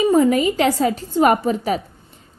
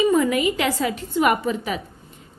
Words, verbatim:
म्हणही त्यासाठीच वापरतात.